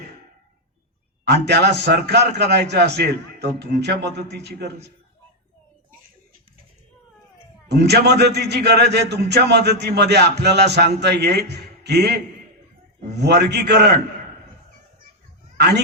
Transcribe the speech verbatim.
आणि त्याला सरकार करायचं असेल तर तुमच्या मदतीची गरज आहे, तुमच्या मदतीची गरज आहे। तुमच्या मदतीमध्ये आपल्याला सांगता येईल की वर्गीकरण आणि